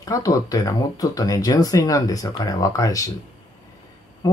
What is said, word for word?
加藤っていうのはもうちょっとね、純粋なんですよ。彼は若いし。も